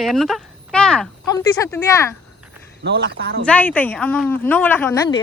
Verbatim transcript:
हेर्नु त कहाँ कम्ती छ त त्यहाँ नौ लाख तार जाइ त्यही आमा नौ लाख भन्दा नि